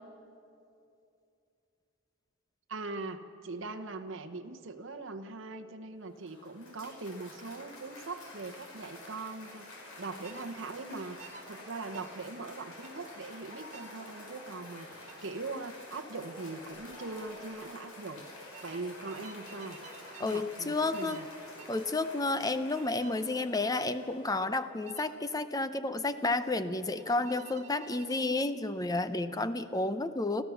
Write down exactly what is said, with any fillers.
À, chị đang làm mẹ bỉm sữa lần hai cho nên là chị cũng có tìm một số cuốn sách về cách dạy con đọc để tham khảo ấy mà. Thực ra là đọc để mở rộng kiến thức để hiểu biết thêm thôi, chứ còn mà kiểu ờ, áp dụng thì cũng chưa chưa hẳn là áp dụng. Vậy còn em thì sao? Hồi Đọc những trước gì? hồi trước ờ, em lúc mà em mới sinh em bé là em cũng có đọc cái sách cái sách ờ, cái bộ sách ba quyển để dạy con theo phương pháp easy ấy, rồi ờ, để con bị ốm các thứ.